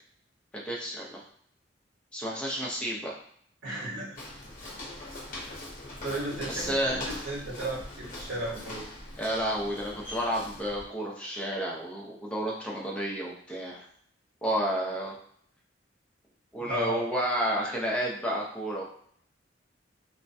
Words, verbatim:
مكانتش والله، بس ما حصلش نصيب بقى. طيب انت بس انت تلعب كتير في الشارع وكده. يا لهوي، ده انا كنت بلعب كورة في الشارع و- ودورات رمضانية وبتاع و... ون- اه وبقى خناقات بقى كورة.